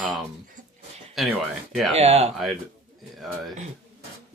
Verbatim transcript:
Um, anyway, yeah. Yeah. I'd... Uh,